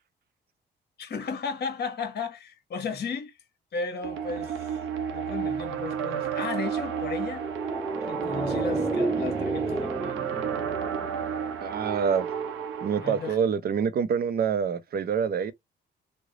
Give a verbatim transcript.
O sea, sí, pero pues no puedo invertir en puras cosas. Ah, de hecho, por ella conocí las, las tarjetas de crédito. Ah, me Entonces, pasó, le terminé comprando una freidora de aire